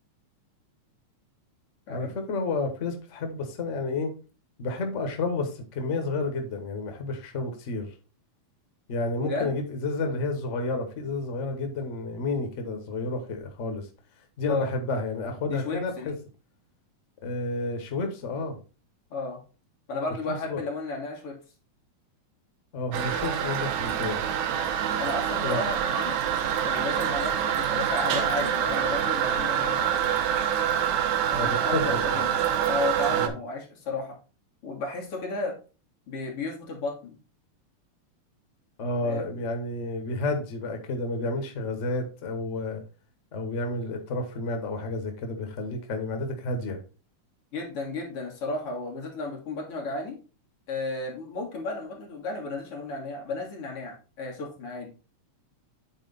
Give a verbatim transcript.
على فكرة هو في ناس بتحبه، بس أنا يعني إيه، بحب أشربه بس بكمية صغيرة جدا، يعني ما بحبش أشربه كتير. يعني ممكن بجد. أجيب إزازة اللي هي الصغيرة، في إزازة صغيرة جدا ميني كده صغيرة خ- خالص. دي أنا اه، بحبها، يعني دي أخدها كده شويبس دي. بحس. آه شويبس أه. اه، انا برضو الشويبس بحب هو. الليمون النعناع شويبس. أه هو الشويبس برضه حلو. انا اصلا و- كمان يعني لازم مع نفسي تكون خلاص على حاجه، يعني برضو الليمون أه بتألذذ أه. اه طعمه عايش الصراحه، وبحسه كده بي- بيظبط البطن. اه فاهم. يعني بيهدي بقى كده، ما بيعملش غازات او او بيعمل اضطراب في المعده او حاجه زي كده، بيخليك يعني معدتك هاديه. جدا جدا الصراحه، وبالذات لما بتكون بطني وجعاني. آه، ممكن بقى لما بطني توجعني بنزلش ليمون نعناع، بنزل نعناع آه سخن عادي.